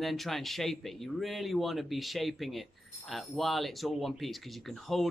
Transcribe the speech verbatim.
then try and shape it. You really want to be shaping it uh, while it's all one piece, because you can hold